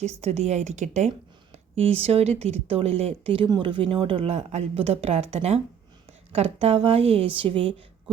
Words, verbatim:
സ്തുതിയായിരിക്കട്ടെ. ഈശോയുടെ തിരുത്തോളിലെ തിരുമുറിവിനോടുള്ള അത്ഭുത പ്രാർത്ഥന. കർത്താവായ യേശുവേ,